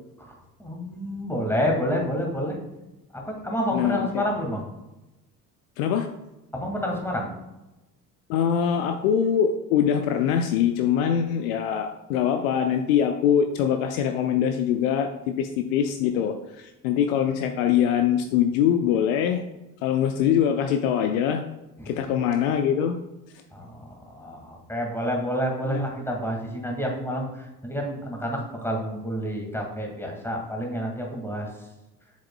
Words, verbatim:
Hmm, boleh, boleh, boleh, boleh. Apa, emang abang pernah Nah, ke oke. Semarang belum bang? Kenapa? Abang pernah ke Semarang? Eh, aku udah pernah sih, cuman ya nggak apa-apa. Nanti aku coba kasih rekomendasi juga tipis-tipis gitu. Nanti kalau misalnya kalian setuju, boleh. Kalau nggak setuju juga kasih tahu aja kita kemana gitu. Oh, oke, boleh, boleh, boleh lah kita bahas di sini. Nanti aku malam, nanti kan anak-anak bakal ngumpul di kafe biasa. Paling ya nanti aku bahas